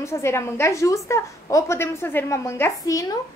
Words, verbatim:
fazer a manga justa ou podemos fazer uma manga sino,